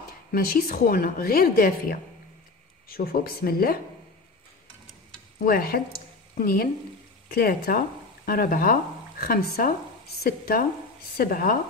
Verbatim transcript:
ماشي سخونه غير دافيه. شوفوا بسم الله، واحد اثنين ثلاثة أربعة خمسة ستة سبعة